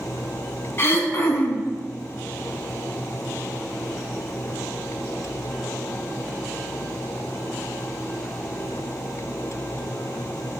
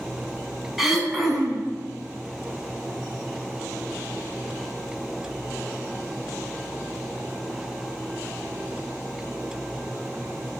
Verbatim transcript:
(no speech)